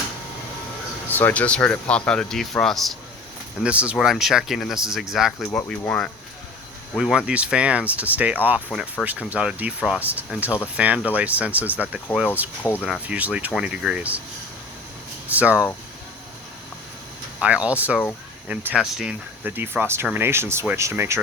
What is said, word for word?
So I just heard it pop out of defrost, and this is what I'm checking, and this is exactly what we want. We want these fans to stay off when it first comes out of defrost until the fan delay senses that the coil is cold enough, usually twenty degrees. So I also am testing the defrost termination switch to make sure